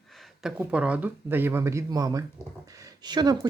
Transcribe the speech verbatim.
Таку пораду дає вам рід мами. Що нам